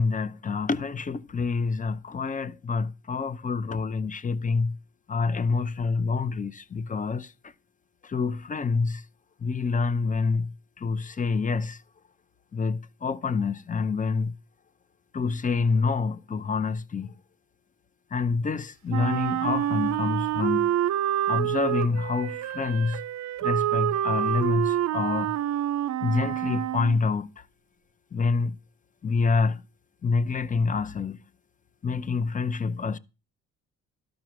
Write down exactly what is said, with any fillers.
that uh, friendship plays a quiet but powerful role in shaping our emotional boundaries because through friends we learn when to say yes with openness and when to say no to honesty. And this learning often comes from observing how friends respect our limits or gently point out when we are neglecting ourselves, making friendship a